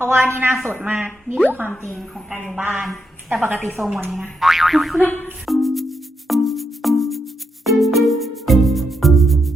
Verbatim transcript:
เพราะว่านี่หน้าสดมากนี่คือความจริงของการอยู่บ้านแต่ปกติโซมวนนี่นะ